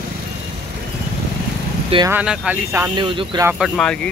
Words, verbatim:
तो यहाँ ना खाली सामने वो जो क्राफ्ट मार्केट